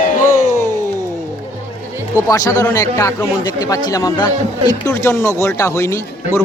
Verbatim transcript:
ও খুব অসাধারণ একটা আক্রমণ দেখতে পাচ্ছিলাম আমরা, একটুর জন্য গোলটা হয়নি।